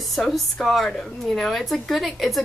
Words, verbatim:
so scarred, you know. It's a good it's a